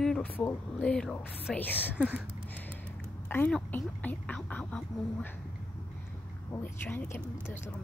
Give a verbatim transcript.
Beautiful little face. I know. I, I, ow, ow, ow. Oh, he's trying to get me with those little